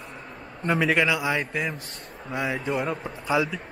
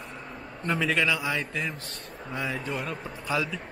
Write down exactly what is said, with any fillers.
namili ka ng items, medyo ano, Calbee